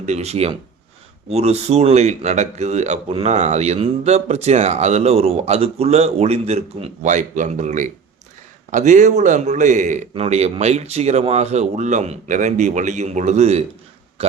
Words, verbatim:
இந்த விஷயம் ஒரு சூழ்நிலை நடக்குது அப்படின்னா அது எந்த பிரச்சனை அதில் ஒரு அதுக்குள்ளே ஒளிந்திருக்கும் வாய்ப்பு அன்பர்களே. அதே போல் அன்பர்களே, நம்முடைய மகிழ்ச்சிகரமாக உள்ளம் நிரம்பி வழியும் பொழுது